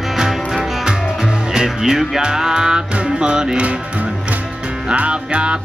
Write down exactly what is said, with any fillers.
If you got the money, honey, I've got